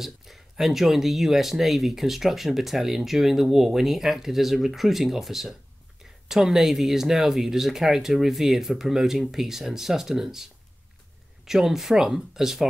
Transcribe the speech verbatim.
and joined the U S Navy Construction Battalion during the war when he acted as a recruiting officer. Tom Navy is now viewed as a character revered for promoting peace and sustenance. John Frum, as far